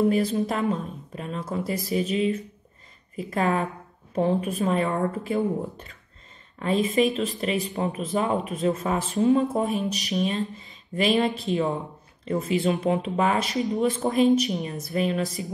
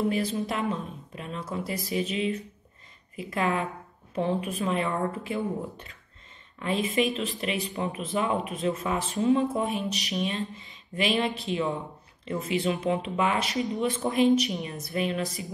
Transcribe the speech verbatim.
do mesmo tamanho, para não acontecer de ficar pontos maior do que o outro. Aí, feito os três pontos altos, eu faço uma correntinha, venho aqui, ó, eu fiz um ponto baixo e duas correntinhas, venho na segunda